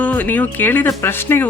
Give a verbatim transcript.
ನೀವು ಕೇಳಿದ ಪ್ರಶ್ನೆಗೆ